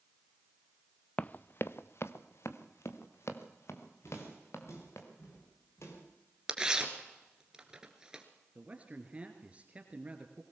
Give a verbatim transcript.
The western half is kept in rather poor